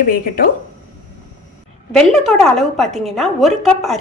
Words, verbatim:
வேகட்டும். வெல்லத்தோட அளவு பார்த்தீங்கன்னா ஒரு கப்